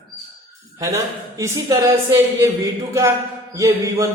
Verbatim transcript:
है ना। इसी तरह से ये वी टू का ये वी वन